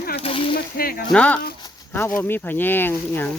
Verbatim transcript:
เนาะเฮาบ่มีผะแยงหยัง